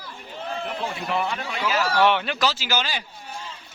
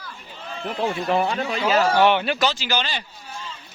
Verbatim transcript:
Nhớ câu chừng cò, nó có gì à? Ờ, nhớ có chừng cò nè.